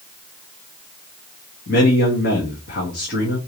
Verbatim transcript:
Many young men of Palestrina